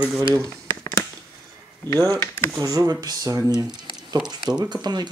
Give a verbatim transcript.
говорил, я укажу в описании. Только что выкопанный